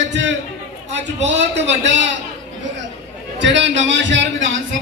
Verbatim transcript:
ਅੱਜ ਬਹੁਤ ਵੱਡਾ ਜਿਹੜਾ ਨਵਾਂ ਸ਼ਹਿਰ ਵਿਧਾਨ ਸਭਾ